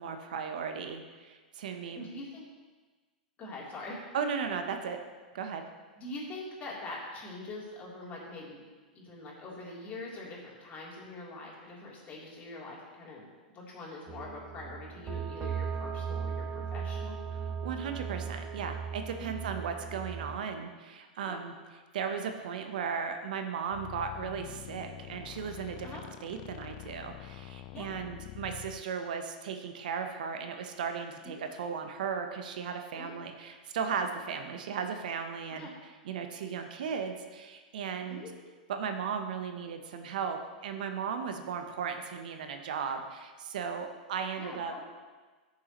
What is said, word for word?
more priority to Do me. you think Go ahead, sorry. Oh, no, no, no, that's it. Go ahead. Do you think that that changes over, like, maybe even, like, over the years or different times in your life or different stages of your life, kind of which one is more of a priority to you, either your personal or your professional? one hundred percent. Yeah. It depends on what's going on. Um, there was a point where my mom got really sick and she lives in a Uh-huh. different state than I do. Yeah. And my sister was taking care of her and it was starting to take Mhm. a toll on her because she had a Mhm. family, still has the family. She has a family and, Okay. you know, two young kids. And, Mhm. but my mom really needed some help. And my mom was more important to me than a job. So I ended Oh, up cool.